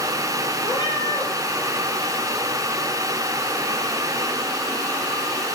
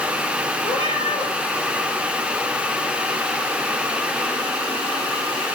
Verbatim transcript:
(no speech)